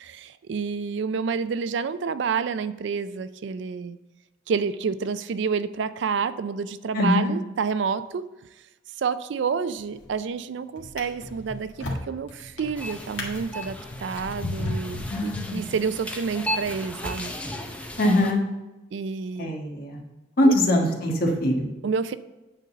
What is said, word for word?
E o meu marido, ele já não trabalha na empresa que ele que ele que o transferiu ele pra cá, mudou de trabalho, Aham. tá remoto. Só que hoje a gente não consegue se mudar daqui, porque o meu filho tá muito adaptado e e seria um sofrimento pra ele, sabe. Aham. E É. Quantos anos tem seu filho? O meu fi